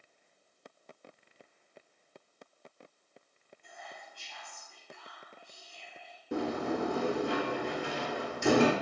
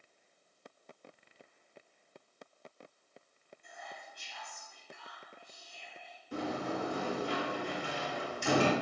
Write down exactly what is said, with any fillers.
just become hearing.